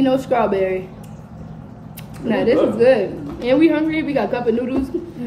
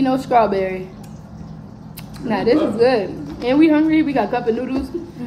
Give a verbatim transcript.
No strawberry. Now this is good. And we hungry. We got cup of noodles.